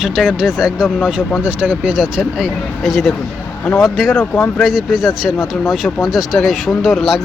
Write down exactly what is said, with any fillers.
টাকার ড্রেস একদম নয়শো পঞ্চাশ টাকা পেয়ে যাচ্ছেন। এই এই যে দেখুন, মানে অর্ধেকেরও কম প্রাইসে পেয়ে যাচ্ছেন মাত্র নয়শো পঞ্চাশ টাকায় সুন্দর লাক্সারি